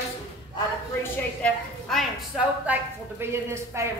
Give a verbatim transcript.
I'd appreciate that. I am so thankful to be in this family.